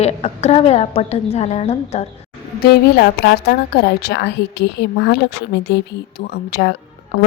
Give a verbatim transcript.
अकरा वेळा पठण झाल्यानंतर देवीला प्रार्थना करायची आहे की हे महालक्ष्मी देवी, तू आमच्या